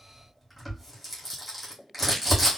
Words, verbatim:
(no speech)